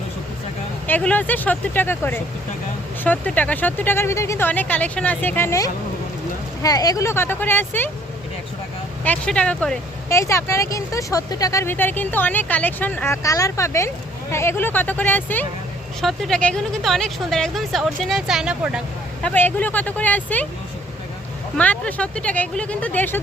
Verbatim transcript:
এগুলো হচ্ছে সত্তর টাকা করে, সত্তর টাকা। সত্তর টাকার ভিতরে কিন্তু অনেক কালেকশন আছে এখানে। হ্যাঁ, এগুলো কত করে আছে? একশো টাকা করে। এই যে আপনারা কিন্তু সত্তর টাকার ভিতরে কিন্তু অনেক কালেকশন কালার পাবেন। হ্যাঁ, এগুলো কত করে আছে? সত্তর টাকা। এগুলো কিন্তু অনেক সুন্দর, একদম অরিজিনাল চায়না প্রোডাক্ট। তারপর এগুলো কত করে আছে? মাত্র সত্তর টাকা। এগুলো কিন্তু দেড়শো